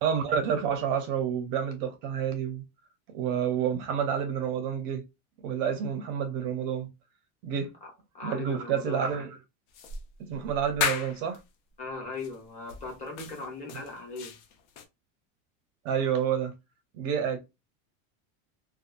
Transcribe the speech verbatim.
اه امبارح شايف عشرة عشرة وبيعمل ضغط عالي و... و... ومحمد علي بن رمضان جه، ولا اسمه محمد بن رمضان جه برضه في علي كأس رمضان العالم. ايوه. اسمه محمد علي بن رمضان صح؟ اه ايوه، ما بتوع الترجي كانوا عاملين قلق عليه. ايوه هو ده. جه